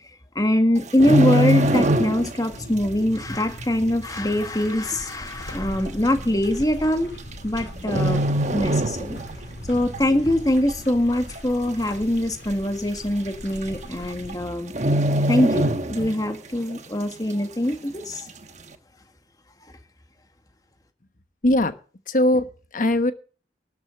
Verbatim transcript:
And in a world that now stops moving, that kind of day feels um, not lazy at all, but uh, necessary. So thank you, thank you so much for having this conversation with me, and um, thank you. Do you have to uh, say anything to this? Yeah. So I would